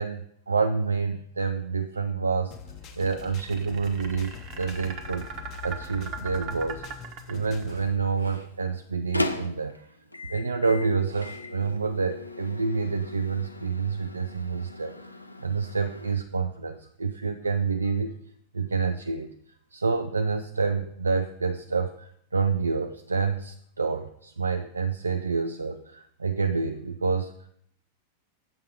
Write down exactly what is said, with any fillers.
And what made them different was their unshakable belief that they could achieve their goals, even when no one else believed in them. When you doubt yourself, remember that every great achievement begins with a single step, and the step is confidence. If you can believe it, you can achieve it. So the next time life gets tough, don't give up. Stand tall, smile, and say to yourself, I can do it because